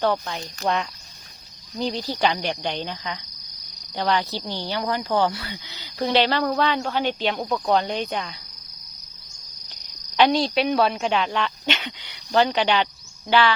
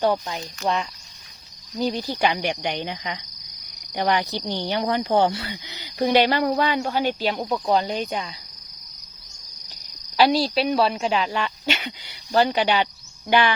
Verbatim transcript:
ต่อไปว่ามีวิธีการแบบใดนะคะแต่ว่าคลิปนี้ยังบ่ทันพร้อมเพิ่งได้มาเมื่อวานบ่ทันได้เตรียมอุปกรณ์เลยจ้ะอันนี้เป็นบอลกระดาษละบอลกระดาษด่าง